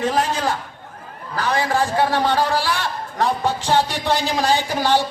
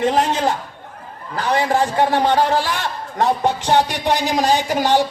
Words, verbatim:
ಇಲ್ಲಂಗಿಲ್ಲ. ನಾವೇನ್ ರಾಜಕಾರಣ ಮಾಡೋರಲ್ಲ, ನಾವು ಪಕ್ಷಾತೀತವಾಗಿ ನಿಮ್ಮ ನಾಯಕರ ನಾಲ್ಕು